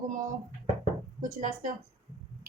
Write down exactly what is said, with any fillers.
como mutilars पे